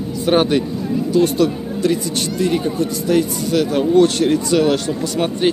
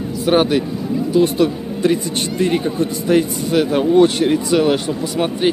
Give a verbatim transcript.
с Радой Ту сто тридцать четыре какой-то стоит, это очередь целая, чтобы посмотреть